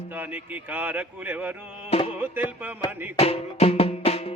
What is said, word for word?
దానికి కారకులెవరు తెల్పమని కోరుతుంది.